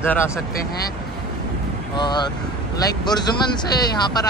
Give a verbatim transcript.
इधर आ सकते हैं। और लाइक बुर्जुमन से यहाँ पर